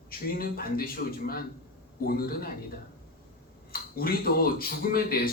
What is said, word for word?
주인은 반드시 오지만 오늘은 아니다. 우리도 죽음에 대해서